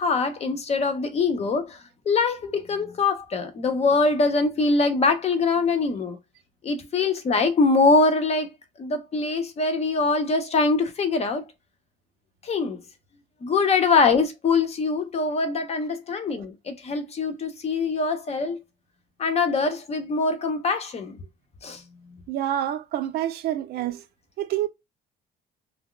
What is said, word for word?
heart instead of the ego, life becomes softer. The world doesn't feel like battleground anymore. It feels like more like the place where we all just trying to figure out things. Good advice pulls you toward that understanding. It helps you to see yourself and others with more compassion. Yeah, compassion, yes. I think